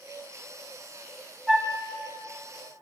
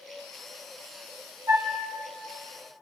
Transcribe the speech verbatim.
(no speech)